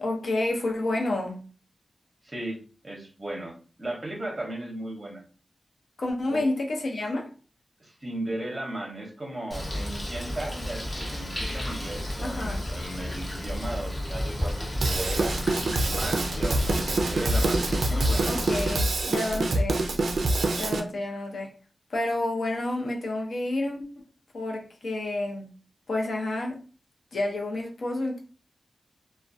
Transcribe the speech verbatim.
Ok, full bueno. Sí, es bueno. La película también es muy buena. ¿Cómo me O dijiste que se llama? Cinderella Man, es como Cenicienta, ya ves que Cenicienta en inglés Ajá. con en el idioma original de cuate es Cinderella y Man yo Cinderella Man, muy buena. Ok, ya lo noté, ya lo noté, ya lo noté. Pero bueno, me tengo que ir porque, pues, ajá, ya llegó mi esposo.